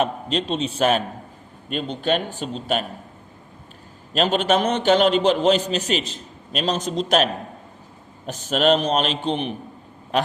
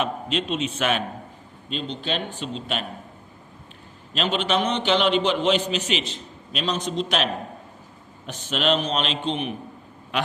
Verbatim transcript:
Dia tulisan, dia bukan sebutan. Yang pertama, kalau dibuat voice message, memang sebutan. Assalamualaikum